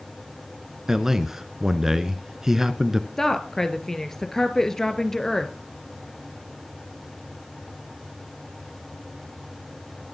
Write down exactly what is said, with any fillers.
At length, one day, he happened to... "Stop!" cried the Phoenix. "The carpet is dropping to earth."